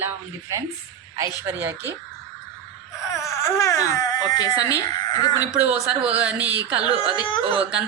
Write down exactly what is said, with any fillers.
ఎలా ఉంది friends ఐశ్వర్యకి? Okay Sunny, ఇప్పుడు ఇప్పుడు ఒకసారి నీ కళ్ళు అది గంత